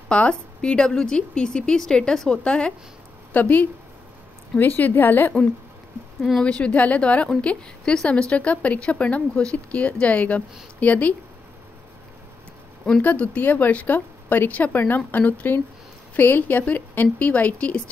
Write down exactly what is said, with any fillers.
पास PWG PCP status होता है तभी विश्वविद्यालय उन विश्वविद्यालय द्वारा उनके फिफ्थ सेमेस्टर का परीक्षा परिणाम घोषित किया जाएगा। यदि उनका द्वितीय वर्ष का परीक्षा परिणाम अनुत्तीर्ण, फेल या फिर एन पी वाई टी